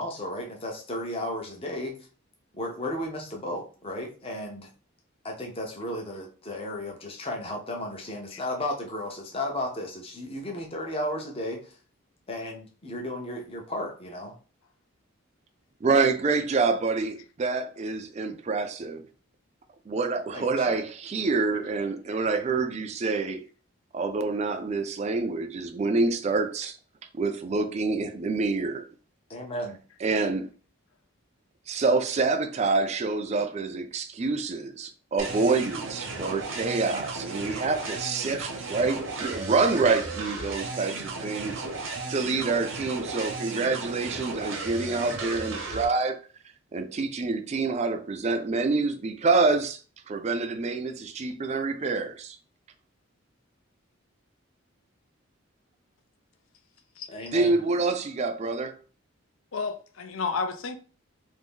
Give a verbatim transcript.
also, right? And if that's thirty hours a day, where, where do we miss the boat, right? And I think that's really the, the area of just trying to help them understand it's not about the gross, it's not about this. It's you, you give me thirty hours a day and you're doing your, your part, you know? Ryan, great job, buddy. That is impressive. What, what I hear and, and what I heard you say, although not in this language, is winning starts with looking in the mirror. Amen. And self-sabotage shows up as excuses, avoidance, or chaos. And we have to sift right, run right through those types of things to lead our team. So congratulations on getting out there in the drive and teaching your team how to present menus, because preventative maintenance is cheaper than repairs. Amen. David, what else you got, brother? Well, you know, I would think